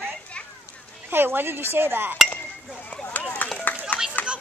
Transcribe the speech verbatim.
Hey, why did you say that?